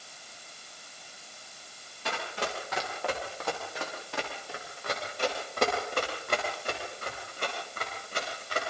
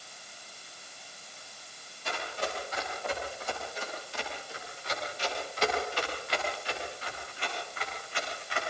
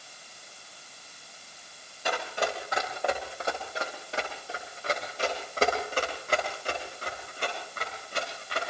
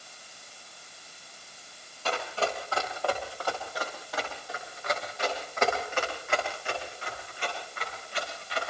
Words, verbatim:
(no speech)